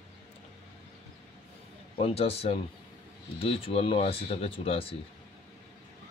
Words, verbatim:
পঞ্চাশ সেম, দুই চুয়ান্ন আশি থেকে চুরাশি।